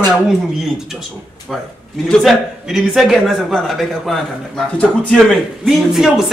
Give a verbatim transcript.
na wo hu yi ntitwa so vai mi say mi say get na say kwa na abeka kwa na kan ma teacher kutie me mi tie wo